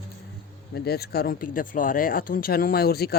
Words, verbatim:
Vedeți că are un pic de floare, atunci nu mai urziți